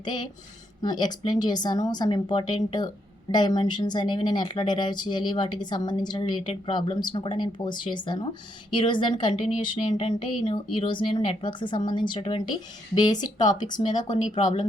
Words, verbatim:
అయితే ఎక్స్ప్లెయిన్ చేశాను. Some important dimensions అనేవి నేను ఎట్లా డెరైవ్ చేయాలి, వాటికి సంబంధించిన రిలేటెడ్ ప్రాబ్లమ్స్ను కూడా నేను పోస్ట్ చేస్తాను. ఈరోజు దాని కంటిన్యూషన్ ఏంటంటే ఈరోజు నేను నెట్వర్క్స్కి సంబంధించినటువంటి బేసిక్ టాపిక్స్ మీద కొన్ని ప్రాబ్లమ్స్